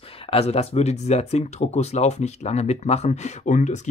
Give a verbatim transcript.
Also das würde dieser Zinkdruckgußlauf nicht lange mitmachen und es gibt